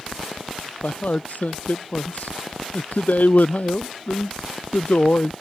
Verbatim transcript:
My heart's not at once. Today when I opened the door,